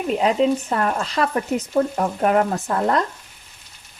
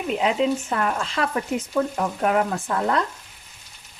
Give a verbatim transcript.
We add in a half a teaspoon of garam masala.